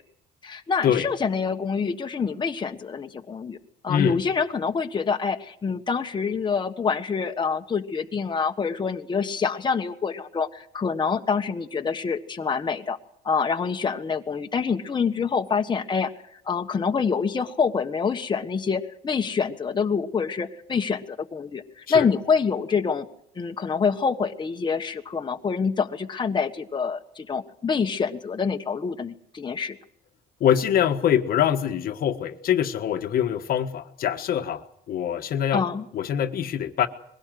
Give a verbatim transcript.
那剩对，下那些公寓就是你未选择的那些公寓，呃，有些嗯，人可能会觉得，哎，你当时这个不管是呃做决定啊，或者说你这个想象的一个过程中，可能当时你觉得是挺完美的，啊、然后你选了那个公寓，但是你住进之后发现，哎呀，呃，可能会有一些后悔，没有选那些未选择的路，或者是未选择的公寓，那你是。会有这种嗯可能会后悔的一些时刻吗？或者你怎么去看待这个这种未选择的那条路的那这件事呢？我尽量会不让自己去后悔，这个时候我就会用一个方法，假设哈，我现在要嗯。我现在必须得搬，